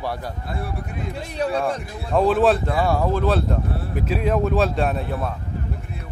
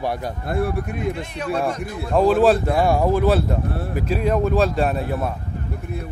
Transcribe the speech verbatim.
ايوه بكريه بس بكريه اول ولده اه اول ولده بكريه اول ولده يعني يا جماعه.